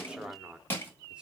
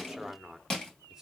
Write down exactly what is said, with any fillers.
For sure I'm not.